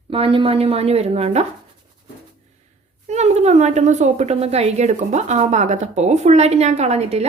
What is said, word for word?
മാഞ്ഞ് മാഞ്ഞ് മാഞ്ഞ് വരുന്നുണ്ടോ. ഇത് നമുക്ക് നന്നായിട്ടൊന്ന് സോപ്പിട്ടൊന്ന് കഴുകിയെടുക്കുമ്പോൾ ആ ഭാഗത്തെ പോവും. ഫുള്ളായിട്ട് ഞാൻ കളഞ്ഞിട്ടില്ല.